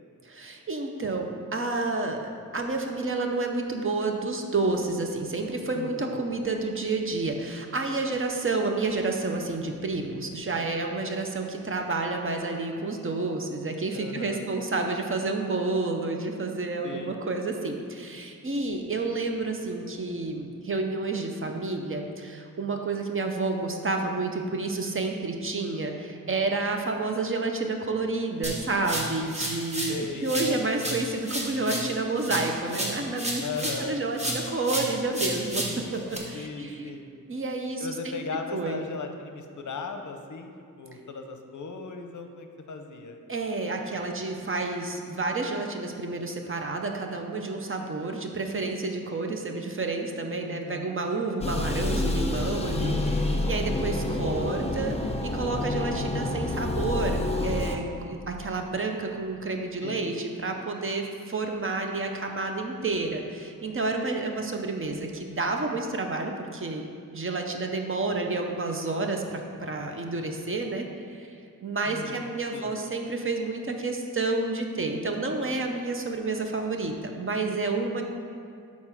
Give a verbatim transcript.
Então, a a minha família ela não é muito boa dos doces, assim, sempre foi muito a comida do dia a dia. Aí a geração a minha geração, assim, de primos, já é uma geração que trabalha mais ali com os doces, é quem fica Aham. responsável de fazer um bolo, de fazer alguma Sim. coisa assim. E eu lembro, assim, que reuniões de família, uma coisa que minha avó gostava muito e por isso sempre tinha, era a famosa gelatina colorida, sabe, de que Sei, hoje é sei. mais conhecido como gelatina mosaico, né, mas na minha infância era Aham. gelatina colorida mesmo. Sim, sim. E aí E isso você sempre pegava essa foi. gelatina e misturava, assim, tipo, todas as cores ou como é que você fazia? É, aquela de faz várias gelatinas primeiro separada, cada uma de um sabor, de preferência de cores sempre diferentes também, né, pega uma uva, uma laranja, um limão ali, e aí depois corta e coloca a gelatina sem sabor, eh, com aquela branca com creme de Sim. leite pra poder formar ali a camada inteira. Então era uma é uma sobremesa que dava muito trabalho, porque gelatina demora ali algumas horas pra pra endurecer, né, mas que a minha avó Sim. sempre fez muita questão de ter. Então não é a minha sobremesa favorita, mas é uma